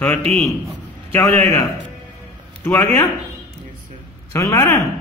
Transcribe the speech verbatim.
Thirteen क्या हो जाएगा? टू आ गया? समझ में आ रहा है?